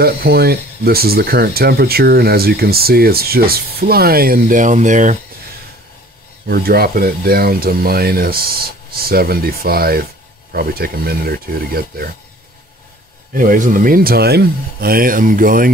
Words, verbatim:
Set point, this is the current temperature, and as you can see, it's just flying down there. We're dropping it down to minus seventy-five. Probably take a minute or two to get there. Anyways, in the meantime, I am going